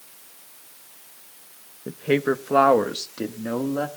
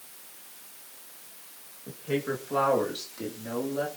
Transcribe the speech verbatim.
The paper flowers did no left